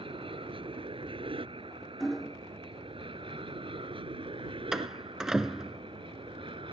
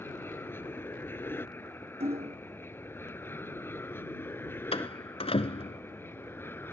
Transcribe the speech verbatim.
(no speech)